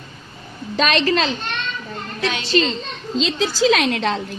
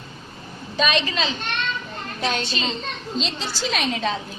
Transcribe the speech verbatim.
diagonal तिरछी, ये तिरछी लाइनें डाल रही